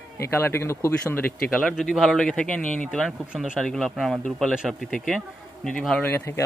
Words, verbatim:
এই কালারটি কিন্তু খুবই সুন্দর একটি কালার। যদি ভালো লেগে থাকে নিয়ে নিতে পারেন। খুব সুন্দর শাড়িগুলো আপনারা আমাদের রূপালী শপটি থেকে। যদি ভালো লেগে থাকে